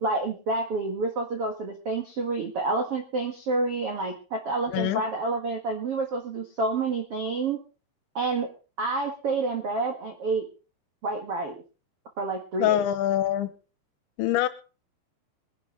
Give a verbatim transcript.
Like exactly, we were supposed to go to the sanctuary, the elephant sanctuary, and like pet the elephants, Mm-hmm. ride the elephants. Like we were supposed to do so many things, and I stayed in bed and ate white rice for like three days. Oh, no.